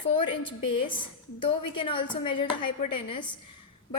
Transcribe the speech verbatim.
four inch base, though we can also measure the hypotenuse,